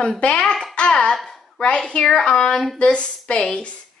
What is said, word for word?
Come back up right here on this space